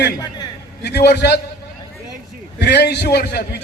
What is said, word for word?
किती वर्षात? त्र्याऐंशी वर्षात.